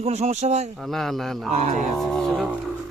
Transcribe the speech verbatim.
কোনো সমস্যা ভাই? না না না, ঠিক আছে।